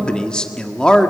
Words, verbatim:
companies in large